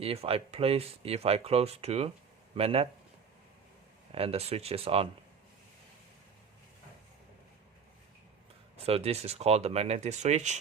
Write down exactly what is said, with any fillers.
if I place if I close to mainnet and the switch is on. So this is called the magnetic switch.